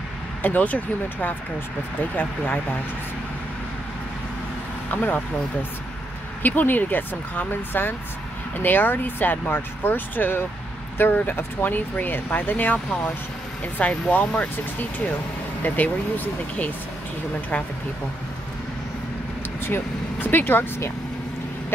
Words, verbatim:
And those are human traffickers with fake F B I badges. I'm going to upload this. People need to get some common sense. And they already said March first to third of twenty-three by the nail polish inside Walmart sixty-two that they were using the case to human traffic people. It's a big drug scam.